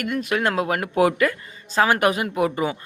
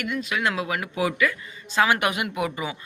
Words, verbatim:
இதுன்னு சொல்லி நம்ம வந்து போட்டு செவன் தௌசண்ட் போட்டுருவோம்.